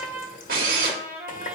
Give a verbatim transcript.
(no speech)